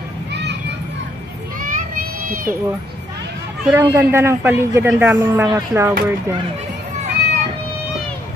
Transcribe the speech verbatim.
Ito oh. Pero ang ganda ng paligid, ang daming mga flower dyan.